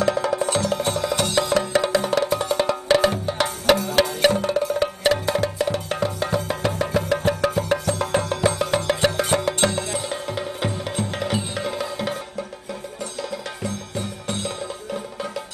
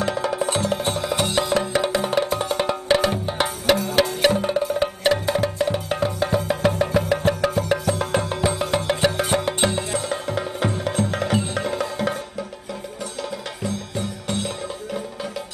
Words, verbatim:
(no speech)